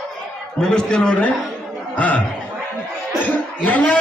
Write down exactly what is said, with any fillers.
ಮುಗಿಸ್ತೇನೆ ನೋಡ್ರಿ. ಹಾ ಎಲ್ಲ